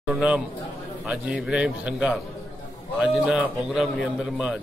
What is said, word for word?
નામ હાજી ઇબ્રાહીમ સંઘાર. આજના પ્રોગ્રામની અંદરમાં